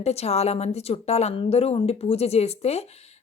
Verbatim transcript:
అంటే చాలామంది చుట్టాలందరూ ఉండి పూజ చేస్తే